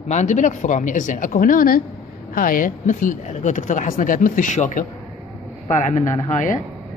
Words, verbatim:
ما عندي بالك فرامني. زين اكو هنا هاي مثل قلت دكتور حسنه قالت مثل الشوكه طالعه من هنا، هاي